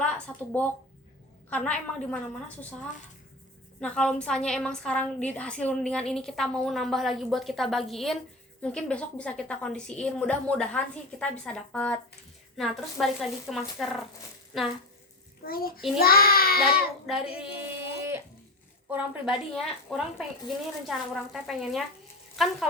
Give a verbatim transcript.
satu box karena emang di mana-mana susah. Nah kalau misalnya emang sekarang di hasil rundingan ini kita mau nambah lagi buat kita bagiin, mungkin besok bisa kita kondisiin, mudah-mudahan sih kita bisa dapat. Nah terus balik lagi ke masker. Nah ini dari dari orang pribadinya, orang peng, gini rencana orang teh pengennya kan kalau